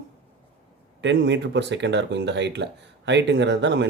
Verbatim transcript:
Ten meter per செகண்டாக இருக்கும் இந்த ஹைட்டில். ஹைட்டுங்கிறது தான் நம்ம